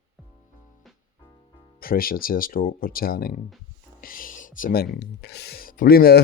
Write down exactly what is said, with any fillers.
pressure til at slå på terningen. Så man, problemet er